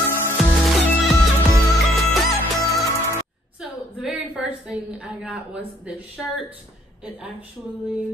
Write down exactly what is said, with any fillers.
So the very first thing I got was this shirt. It actually